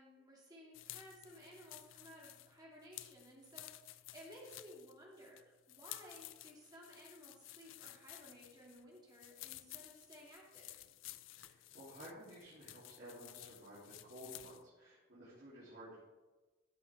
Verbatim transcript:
And we're seeing kind of some animals come out of hibernation, and so it makes me wonder, why do some animals sleep or hibernate during the winter instead of staying active? Well, hibernation helps animals survive the cold months when the food is hard to